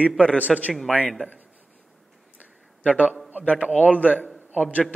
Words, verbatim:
deeper researching mind, that, uh, that all the objectives